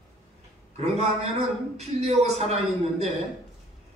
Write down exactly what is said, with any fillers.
그런가 하면은 필레오 사랑이 있는데